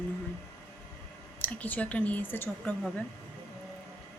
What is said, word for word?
মনে হয়। আর কিছু একটা নিয়ে এসে চপটপ হবে।